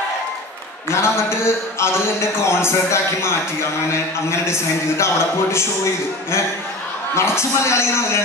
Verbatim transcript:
ഞാൻ എന്നിട്ട് അത് എൻ്റെ കോൺസെർട്ട് ആക്കി മാറ്റി, അങ്ങനെ അങ്ങനെ ഡിസൈൻ ചെയ്തിട്ട് അവിടെ പോയിട്ട് ഷോ ചെയ്തു. ഏഹ് നിറച്ച് മലയാളികളാണ്.